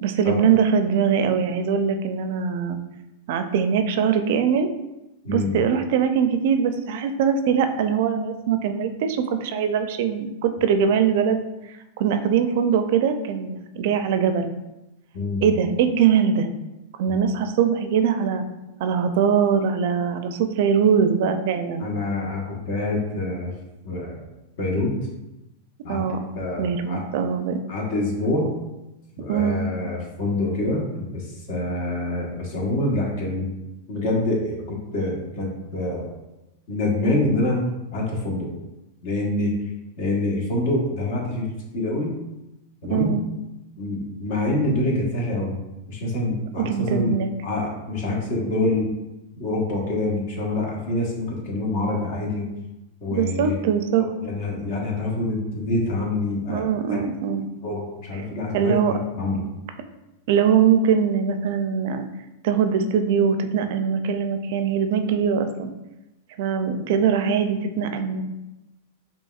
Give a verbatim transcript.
بس لبنان دخل دماغي قوي، عايزه اقول لك ان انا قعدت هناك شهر كامل. بص امم. رحت اماكن كتير، بس حاسه نفسي لا، اللي هو انا لسه ما كملتش، وما كنتش عايزه امشي من كتر جمال البلد. كنا اخدين فندق كده كان جاي على جبل. ايه ده، ايه الجمال ده! كنا نصحى الصبح كده على على هضار، على على صوت فيروز بقى فعلا. انا أنا كنت قاعد آه، في بيروت. قعدت اه قعدت بيروت، اه بيروت. قعدت اسبوع مم. آه، في فندق كده. بس آه، بس عموما لا، كان بجد كنت كانت ندمان ان انا قعدت في فندق، لان لان الفندق دفعت فيه فلوس كتير قوي. تمام. مم. م- مع ان الدنيا كانت سهله قوي، مش مثلا عكس جدا مثلا هناك. ع- مش عكس دول اوروبا وكده، انت مش فاهم، لا في ناس ممكن تتكلمهم عربي عادي. و بالظبط بالظبط. يعني يعني هتعرفي ازاي تتعاملي آه، مم، لا، مم، مم. هو مش عارف، لا اللي هتعرفي هو تتعاملي. اللي هو ممكن مثلا تاخد استوديو وتتنقل من مكان لمكان، هي دماغ كبيرة أصلا، فتقدر عادي تتنقل.